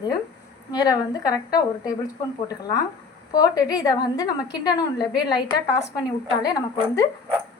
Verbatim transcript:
இதில் வந்து கரெக்டாக ஒரு டேபிள் ஸ்பூன் போட்டுக்கலாம். போட்டுட்டு இதை வந்து நம்ம கிண்டணும் இல்லை, அப்படியே லைட்டாக டாஸ் பண்ணி விட்டாலே நமக்கு வந்து